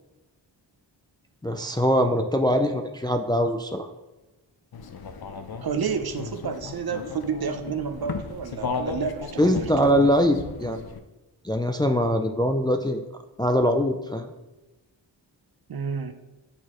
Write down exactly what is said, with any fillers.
بس هو مرتبه عالي فما كانش في حد عاوزه الصراحه. C'est pas par là-bas. هو ليه مش المفروض بعد السن ده المفروض بيبدا ياخد مينيمم بقى كده C'est par ولا ولا là-bas, je اللعبه pense. بيزد على اللعيب يعني. يعني مثلا ما ليبرون دلوقتي اعلى العروض فاهم. امم